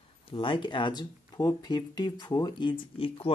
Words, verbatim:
like as four hundred fifty-four is equal